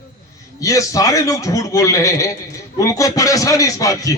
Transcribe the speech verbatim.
ये सारे लोग झूठ बोल रहे हैं, उनको परेशानी इस बात की